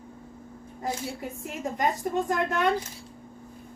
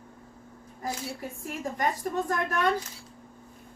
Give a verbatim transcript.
As you can see, the vegetables are done.